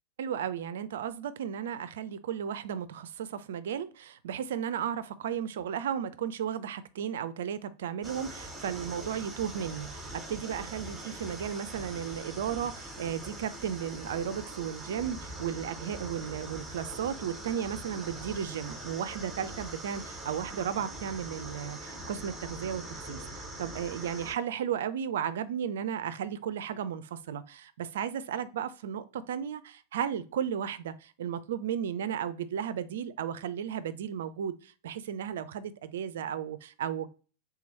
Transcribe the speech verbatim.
حلو أوي، يعني أنت قصدك إن أنا أخلّي كل واحدة متخصصة في مجال، بحيث إن أنا أعرف أقيّم شغلها وما تكونش واخدة حاجتين أو تلاتة بتعملهم، فالموضوع يتوه منّي. أبتدي بقى أخلّي في في مجال مثلًا الإدارة آآ دي كابتن للأيروبكس والgym والأجها وال والكلاسات، والتانية مثلًا بتدير الgym، وواحدة تالتة بتعم أو واحدة رابعة بتعمل ال قسم التغذية والتخسيس. طب آآ يعني حل حلو أوي وعجبني إن أنا أخلّي كل حاجة منفصلة. بس عايزة أسألك بقى في نقطة تانية، هل كل واحدة المطلوب منّي إن أنا أوجد لها بديل أو أخلّي لها بديل موجود، بحيث إنها لو خدت أجازة أو أو